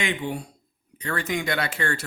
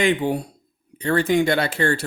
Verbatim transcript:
table everything that I carry to